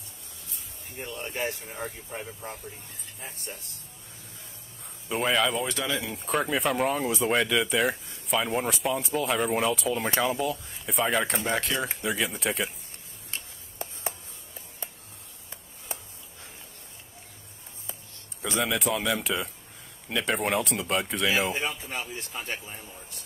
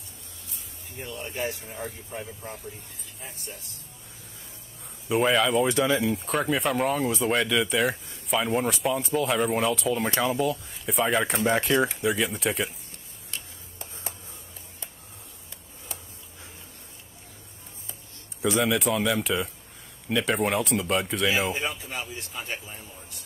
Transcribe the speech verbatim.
You get a lot of guys trying to argue private property access. The way I've always done it, and correct me if I'm wrong, was the way I did it there. Find one responsible, have everyone else hold them accountable. If I got to come back here, they're getting the ticket. Because then it's on them to nip everyone else in the bud because they yeah, know. If they don't come out, we just contact landlords.